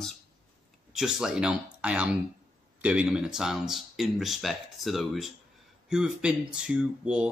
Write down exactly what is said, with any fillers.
Just to let you know, I am doing a minute silence in respect to those who have been to war